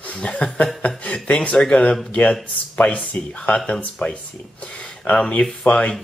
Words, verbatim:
Things are gonna get spicy, hot and spicy. Um, if I